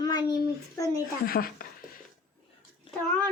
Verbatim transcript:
Annem yıkıdan neden? Tamam.